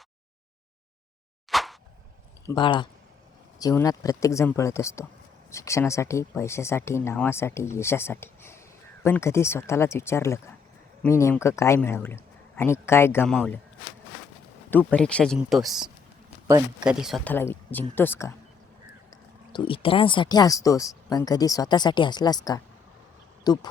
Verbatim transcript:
बाळा, जीवनात प्रत्येकजण पळत असतो, शिक्षणासाठी, पैशासाठी, नावासाठी, यशासाठी. पण कधी स्वतःलाच विचारलं का, मी नेमकं काय मिळवलं आणि काय गमावलं? तू परीक्षा जिंकतोस, पण कधी स्वतःला वि जिंकतोस का? तू इतरांसाठी हसतोस, पण कधी स्वतःसाठी हसलास का? तू